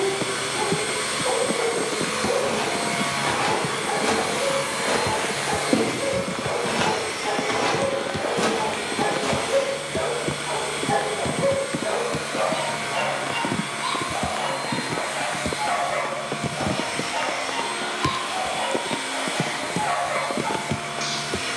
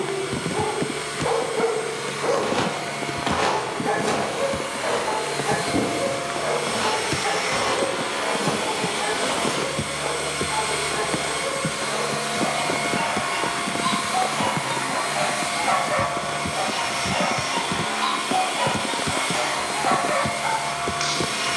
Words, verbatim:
(no speech)